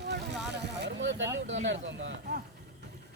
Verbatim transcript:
வரும்போது தள்ளி விட்டு தானே எடுத்து வந்தோம்.